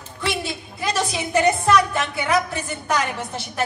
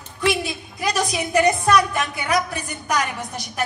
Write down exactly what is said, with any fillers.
Quindi credo sia interessante anche rappresentare questa città